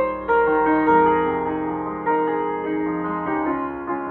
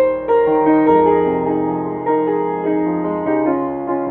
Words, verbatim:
(no speech)